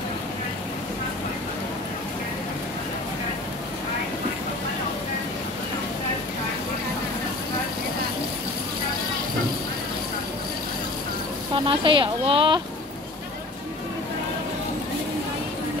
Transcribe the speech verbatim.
Panasnya ya Allah.